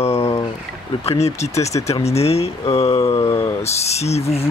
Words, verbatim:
Euh, le premier petit test est terminé. Euh, si vous voulez